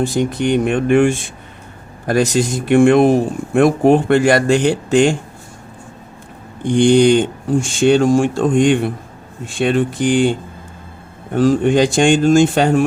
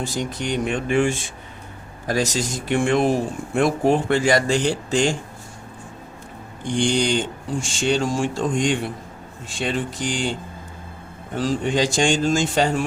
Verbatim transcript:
assim que, meu Deus, parecia assim que o meu, meu corpo ele ia derreter. E um cheiro muito horrível, um cheiro que eu, eu já tinha ido no inferno